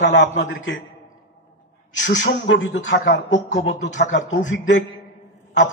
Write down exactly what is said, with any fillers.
তাআলা আপনাদেরকে সুসংগঠিত থাকার, ঐক্যবদ্ধ থাকার তৌফিক দেখ।